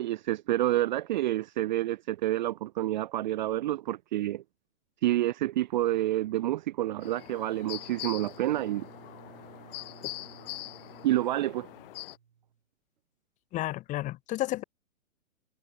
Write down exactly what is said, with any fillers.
Este, espero de verdad que se, dé- se te dé la oportunidad para ir a verlos porque sí, ese tipo de, de músico, la verdad que vale muchísimo la pena y, y lo vale, pues. Claro, claro. ¿Tú estás